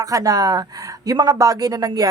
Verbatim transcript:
ka na yung mga bagay na nangyari